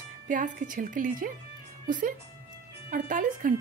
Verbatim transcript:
प्याज के छिलके लीजिए, उसे अड़तालीस घंटे